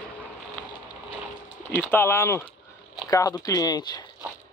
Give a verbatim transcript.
está lá no carro do cliente.